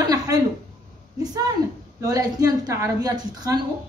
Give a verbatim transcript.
احنا حلو لسانه، لولا اثنين بتاع عربيات يتخانقوا